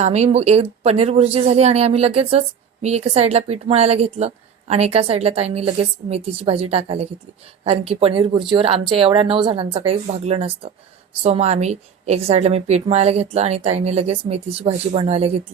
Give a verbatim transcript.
आम्ही एक पनीर भुर्जी झाली आणि आम्ही लगेचच मी एका साईडला पीठ मळायला घेतलं आणि एका साईडला ताईंनी लगेच मेथीची भाजी टाकायला घेतली, कारण की पनीर भुर्जीवर आमच्या एवढ्या नऊ जणांचं काही भागलं नसतं. सो मग आम्ही एक साईडला मी पीठ मळायला घेतलं आणि ताईंनी लगेच मेथीची भाजी बनवायला घेतली.